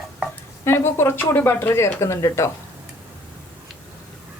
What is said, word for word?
ഞാനിപ്പോൾ കുറച്ചുകൂടി ബട്ടർ ചേർക്കുന്നുണ്ട് കേട്ടോ.